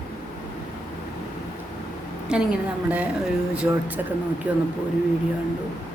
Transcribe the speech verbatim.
ഞാനിങ്ങനെ നമ്മുടെ ഒരു ഷോർട്സൊക്കെ നോക്കി വന്നപ്പോൾ ഒരു വീഡിയോ കണ്ടു.